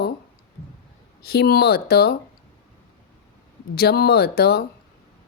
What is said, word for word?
हिम्मत, जम्मत,